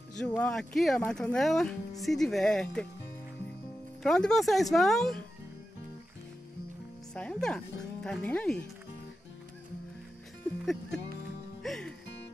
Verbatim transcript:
João aqui, ó, Matonela, se diverte. Pra onde vocês vão? Sai andando, tá nem aí.